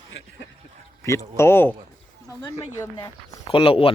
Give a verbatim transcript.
ผิดโตเอาเงินมายืมเนี่ยคนละอ้วน